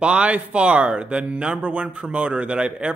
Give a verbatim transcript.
by far the number one promoter that I've ever